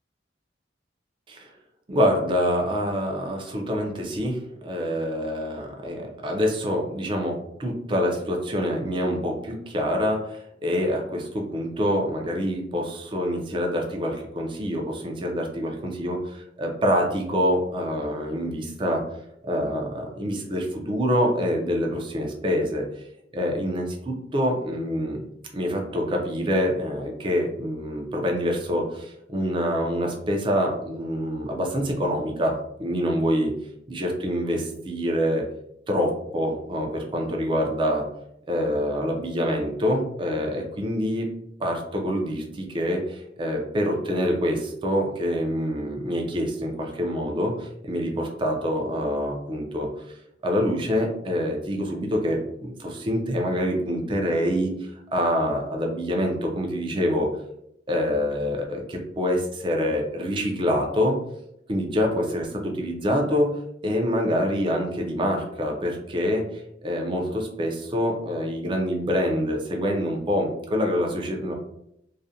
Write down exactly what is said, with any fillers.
Guarda, a assolutamente sì. Ehm, e adesso, diciamo, tutta la situazione mi è un po' più chiara e a questo punto magari posso iniziare a darti qualche consiglio, posso iniziare a darti qualche consiglio, ehm, pratico, uhm, in vista uhm, in vista del futuro e delle prossime spese. Ehm, innanzitutto, mhmm, mi hai fatto capire, ehm, che, mhmm, propendi verso una una spesa, mhmm, abbastanza economica, quindi non vuoi di certo investire troppo, uhm, per quanto riguarda, ehm, l'abbigliamento, ehm, e quindi parto col dirti che, ehm, per ottenere questo che, mhmm, mi hai chiesto in qualche modo e mi hai riportato, uhm, appunto alla luce, ehm, ti dico subito che, mhmm, fossi in te magari punterei a ad abbigliamento, come ti dicevo, ehm, che può essere riciclato, quindi già può essere stato utilizzato e magari anche di marca, perché, ehm, molto spesso, ehm, i grandi brand, seguendo un po' quella che è la socie no